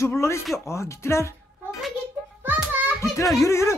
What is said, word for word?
Çuburları istiyor. Aa gittiler. Baba gitti. Baba. Gittiler, yürü yürü.